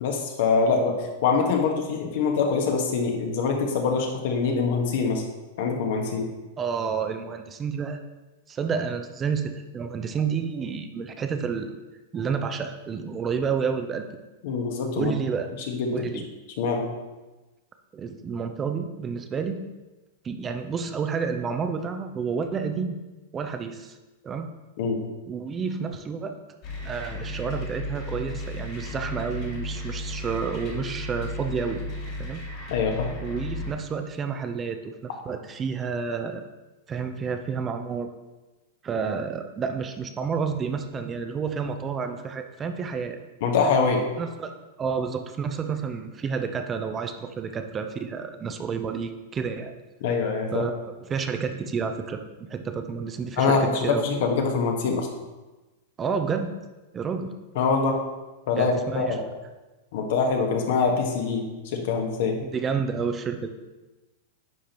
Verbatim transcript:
بس فلا. وعامة برضه في في منطقة كويسة، بس يعني الزمالك تكسب برضه عشان خاطر النيل المهندسين مثلا. عندك المهندسين. اه المهندسين دي بقى، تصدق انا ازاي نسيتها؟ المهندسين دي من الحتت ال- اللي انا بعشقها، القريبه قوي قوي بقلبي. مم، بالظبط قول لي ليه بقى، شيك قول لي جدا. ليه. اشمعنى؟ المنطقه دي بالنسبه لي، في يعني بص، اول حاجه المعمار بتاعها هو ولا قديم ولا حديث، تمام. مم. وفي نفس الوقت آه الشوارع بتاعتها كويسه، يعني مش زحمه قوي، مش مش ومش فاضيه قوي، فاهم. ايوه فاهم. وفي نفس الوقت فيها محلات، وفي نفس الوقت فيها، فاهم، فيها فيها معمار. فلا مش مش معمار قصدي، مثلا يعني اللي هو فيها مطاعم وفيها حي... فاهم، فيها حياة. منطقة في حيوية. نفس الوقت اه بالظبط، في نفس الوقت مثلا فيها دكاترة، لو عايز تروح لدكاترة، فيها ناس قريبة ليك كده يعني. ايوه ايوه ف... فاهم. وفيها شركات كتير على فكرة، الحتة بتاعت المهندسين دي فيها انا شركات كنت كتير شغال في أوي. شركة قبل كده في المهندسين اصلا. اه بجد يا راجل. اه والله. فلا كانت اسمها ايه منطقة الشركة؟ منطقة حلوة، كان اسمها بي سي اي، شركة هندسية. دي جامدة أوي الشركة دي.